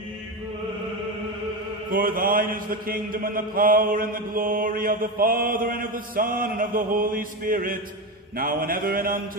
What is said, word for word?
For thine is the kingdom and the power and the glory of the Father and of the Son and of the Holy Spirit, now and ever and unto